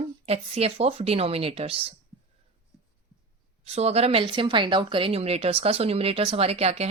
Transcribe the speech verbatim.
H C F of denominators. सो अगर हम LCM find out करें न्यूमरेटर्स का, सो न्यूमरेटर्स हमारे क्या क्या है,